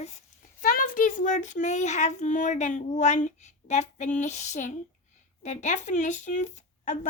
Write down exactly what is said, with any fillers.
Some of these words may have more than one definition. The definitions above